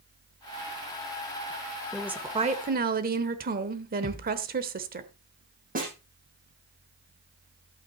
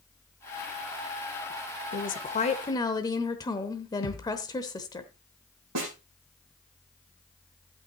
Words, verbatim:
There was a quiet finality in her tone that impressed her sister.